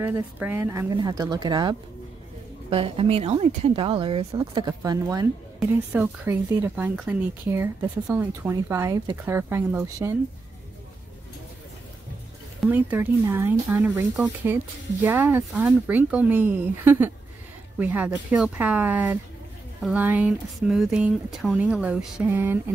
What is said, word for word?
This brand, I'm gonna have to look it up, but I mean only ten dollars. It looks like a fun one. It is so crazy to find Clinique here. This is only twenty-five dollars, the clarifying lotion. Only thirty-nine dollars on a wrinkle kit. Yes, on Wrinkle Me. We have the peel pad, a line smoothing toning lotion, and